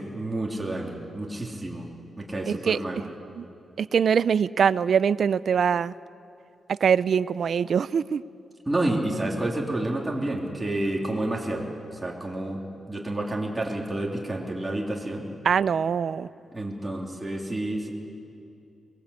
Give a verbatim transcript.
Mucho daño, muchísimo. Me cae Es súper que, mal. es que no eres mexicano, obviamente no te va a caer bien como a ellos. No, y, y ¿sabes cuál es el problema también? Que como demasiado. O sea, como yo tengo acá mi tarrito de picante en la habitación. Ah, no. Entonces, sí, sí.